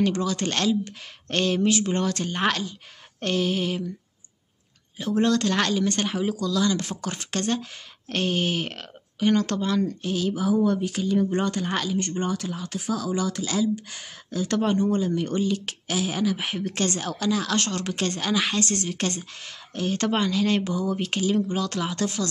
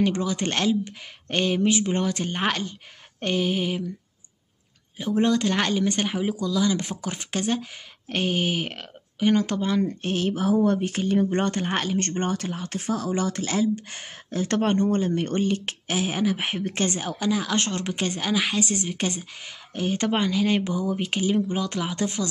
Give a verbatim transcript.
بلغة القلب مش بلغة العقل. لو بلغة العقل مثلا هقولك والله انا بفكر في كذا، هنا طبعا يبقى هو بيكلمك بلغة العقل مش بلغة العاطفة او لغة القلب. طبعا هو لما يقولك انا بحب كذا او انا اشعر بكذا، انا حاسس بكذا، طبعا هنا يبقى هو بيكلمك بلغة العاطفة